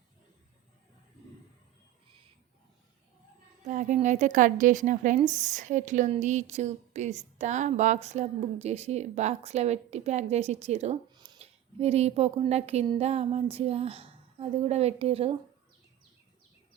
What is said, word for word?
Packing అయితే cut చేసిన friends, ఎట్లుంది చూపిస్తా. బాక్స్లో బుక్ చేసి బాక్స్లో పెట్టి ప్యాక్ చేసి ఇచ్చిర్రు. విరిగిపోకుండా కింద మంచిగా అది కూడా పెట్టిర్రు.